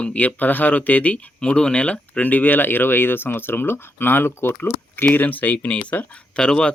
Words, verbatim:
పదహారో తేదీ మూడవ నెల రెండు వేల ఇరవై ఐదో సంవత్సరంలో నాలుగు కోట్లు క్లియరెన్స్ అయిపోయినాయి సార్. తరువాత